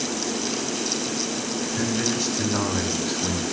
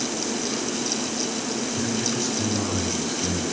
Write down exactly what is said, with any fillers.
Who lives denied when